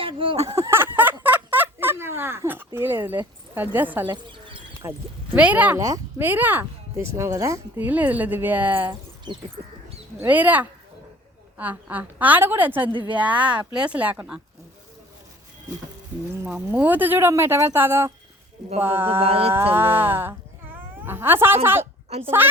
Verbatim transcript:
తీయలేదులే, cut చేస్తాలే. వేరా వేరా తీసినావు కదా, తీయలేదులే దివ్య. వేరా ఆడ కూడా వచ్చాను దివ్య, ప్లేస్ లేకున్నా. మూతి చూడమ్మా ఎట పెడతాదో. చాలు చాలు